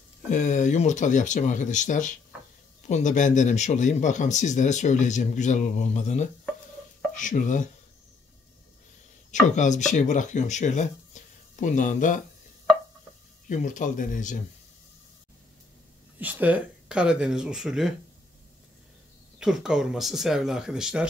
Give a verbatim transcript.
e, yumurtalı yapacağım arkadaşlar. Bunu da ben denemiş olayım. Bakalım sizlere söyleyeceğim güzel olup olmadığını. Şurada çok az bir şey bırakıyorum şöyle. Bundan da yumurtalı deneyeceğim. İşte Karadeniz usulü turp kavurması sevgili arkadaşlar.